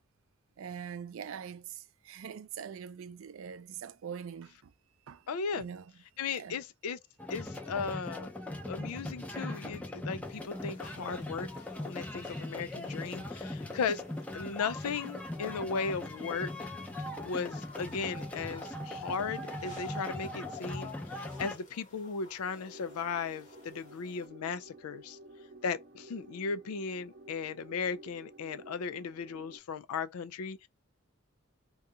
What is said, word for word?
And yeah, it's it's a little bit uh, disappointing, Oh yeah. you know. I mean, Yeah. it's it's it's uh amusing too. You like people think hard work when they think of American Dream, because nothing in the way of work was again as hard as they try to make it seem as the people who were trying to survive the degree of massacres that European and American and other individuals from our country